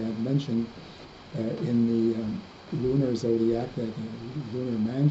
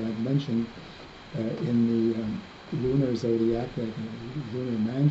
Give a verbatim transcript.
I mentioned uh, in the um, lunar zodiac, that uh, lunar man